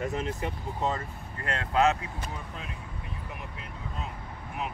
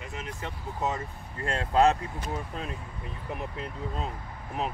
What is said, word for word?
That's unacceptable, Carter. You have five people go in front of you, and you come up here and do it wrong. Come on.